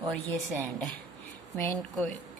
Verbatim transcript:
और ये सैंड है। मैं इनको